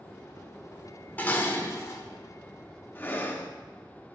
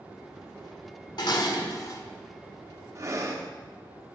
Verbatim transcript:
(no speech)